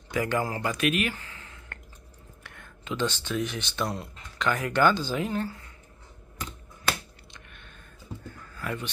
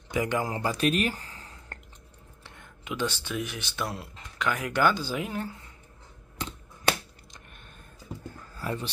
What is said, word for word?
Pegar uma bateria. Todas as três já estão carregadas aí, né? Aí você